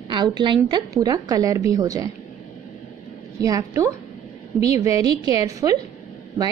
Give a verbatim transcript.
Outline तक पूरा colour भी हो जाए। You have to be very careful